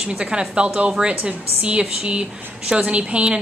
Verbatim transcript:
which means I kind of felt over it to see if she shows any pain. And